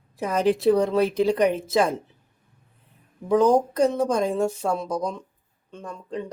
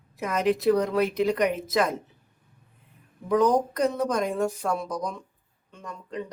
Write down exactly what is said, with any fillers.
carrot വെറും വയറ്റിൽ കഴിച്ചാൽ ബ്ലോക്ക് എന്ന് പറയുന്ന സംഭവം നമുക്ക്